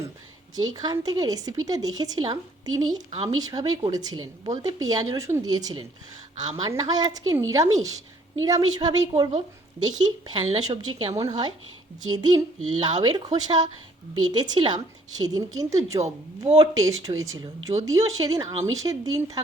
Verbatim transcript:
যেইখান থেকে রেসিপিটা দেখেছিলাম তিনি আমিষভাবেই করেছিলেন, বলতে পেঁয়াজ রসুন দিয়েছিলেন। আমার না হয় আজকে নিরামিষ নিরামিষভাবেই করব, দেখি ফেলনা সবজি কেমন হয়। যেদিন লাউয়ের খোসা বেটেছিলাম সেদিন কিন্তু জব্বর টেস্ট হয়েছিল, যদিও সেদিন আমিষের দিন থাক